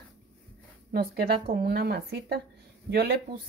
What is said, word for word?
Nos queda como una masita. Yo le puse